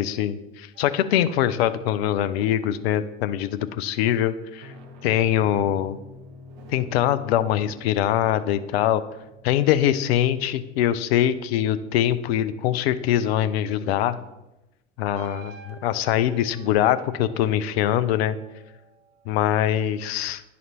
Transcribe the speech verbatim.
Sim. Só que eu tenho conversado com os meus amigos, né, na medida do possível, tenho tentado dar uma respirada e tal. Ainda é recente, eu sei que o tempo ele com certeza vai me ajudar a, a sair desse buraco que eu tô me enfiando, né? Mas